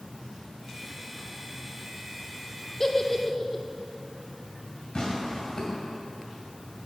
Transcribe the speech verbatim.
(no speech)